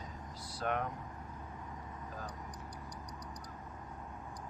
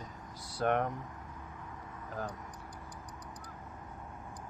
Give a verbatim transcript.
some um,